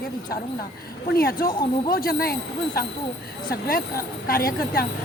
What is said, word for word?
ते विचारूंक ना, पण ह्याचो अनुभव जेन्ना हांकां सांगतो सगळ्या कार्यकर्त्यांक